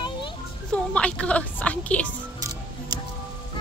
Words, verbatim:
Oh my god, sakit.